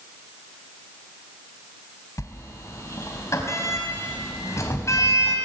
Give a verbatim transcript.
(no speech)